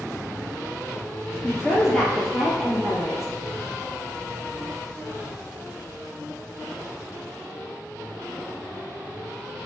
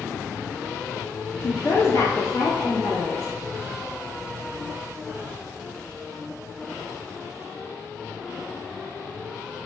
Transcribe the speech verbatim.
He throws back his head and lowers.